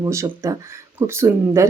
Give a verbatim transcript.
होऊ शकतं. खूप सुंदर